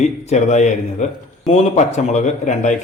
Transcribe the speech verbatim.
ചെറുതായി അരിഞ്ഞത്, മൂന്ന് പച്ചമുളക് രണ്ടായി